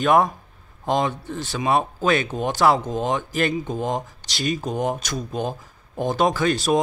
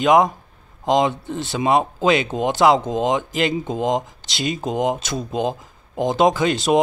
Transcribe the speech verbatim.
哦哦，什么魏国、赵国、燕国、齐国、楚国，我都可以说。